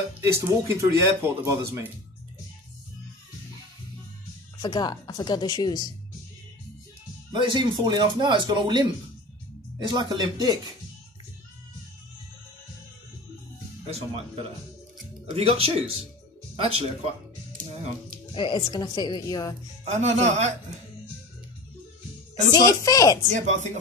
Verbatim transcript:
It's the walking through the airport that bothers me. I forgot. I forgot the shoes. No, it's even falling off now. It's got all limp. It's like a limp dick. This one might be better. Have you got shoes? Actually, I quite... Hang on. It's going to fit with your... Oh, no, no. I, it See, like, it fits! Yeah, but I think...